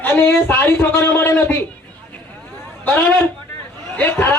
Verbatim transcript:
અને એ સારી છોકરીઓ માટે નથી, બરાબર? એ ખરાબ